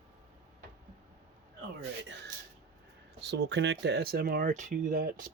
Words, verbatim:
All right. So we'll connect the S M R to that